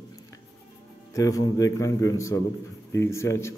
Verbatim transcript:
Telefonunuza ekran görüntüsü alıp bilgisayar çıktı